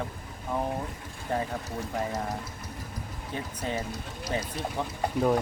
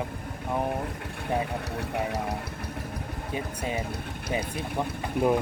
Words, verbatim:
เอาจ่ายค่าปูนไปละเจ็ดแสนแปดสิบวะโดย